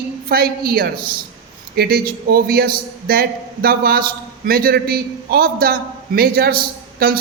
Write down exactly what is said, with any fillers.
five years. It is obvious that the vast majority of the measures